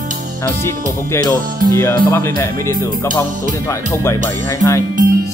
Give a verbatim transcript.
hàng xịn của công ty Idol thì các bác liên hệ với điện tử Cao Phong số điện thoại không bảy bảy hai hai